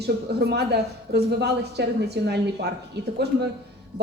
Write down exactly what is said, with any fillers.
щоб громада розвивалась через національний парк. І також ми